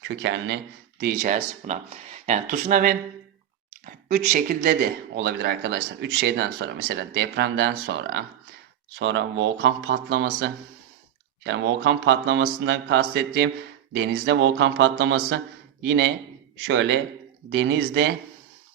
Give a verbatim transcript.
kökenli diyeceğiz buna. Yani tsunami üç şekilde de olabilir arkadaşlar. üç şeyden sonra, mesela depremden sonra, sonra volkan patlaması. Yani volkan patlamasından kastettiğim denizde volkan patlaması, yine şöyle denizde